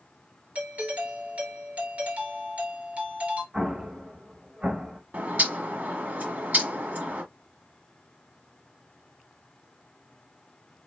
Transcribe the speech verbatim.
(no speech)